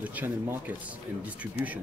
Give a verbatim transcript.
The channel markets and distribution